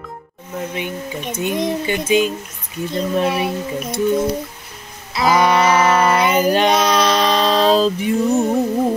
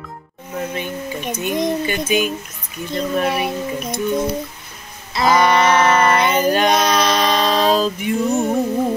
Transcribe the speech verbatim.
A-ring-a-dink-a-dink, skidamarinka-doo, I love you.